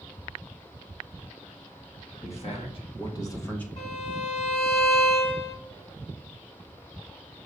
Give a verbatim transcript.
In fact, what does the French